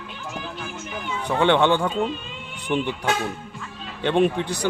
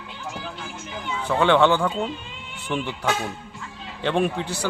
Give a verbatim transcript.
সকলে ভালো থাকুন, সুন্দর থাকুন এবং পিটিশন